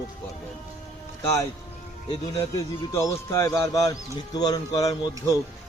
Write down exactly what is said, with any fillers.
করবেন। তাই এই দুনিয়াতে জীবিত অবস্থায় বারবার মৃত্যুবরণ করার মধ্যেও